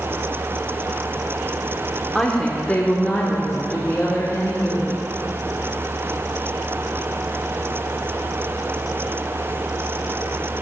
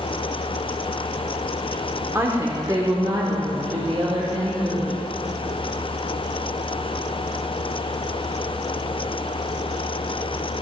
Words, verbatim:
I think they will neither do the other any good.